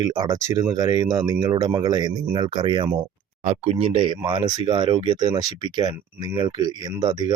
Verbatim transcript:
അടച്ചിരുന്ന് കരയുന്ന നിങ്ങളുടെ മകളെ നിങ്ങൾക്കറിയാമോ? ആ കുഞ്ഞിൻ്റെ മാനസികാരോഗ്യത്തെ നശിപ്പിക്കാൻ നിങ്ങൾക്ക് എന്തധികാരം